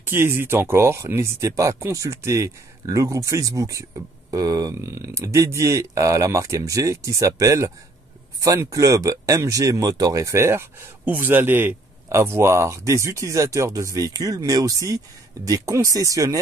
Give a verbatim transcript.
qui hésite encore, n'hésitez pas à consulter le groupe Facebook euh, dédié à la marque M G qui s'appelle Fan Club M G Motor F R, où vous allez avoir des utilisateurs de ce véhicule, mais aussi des concessionnaires